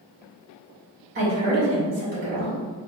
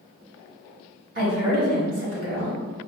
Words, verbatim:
I've heard of him, said the girl.